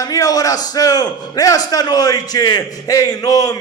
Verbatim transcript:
a minha oração nesta noite, em nome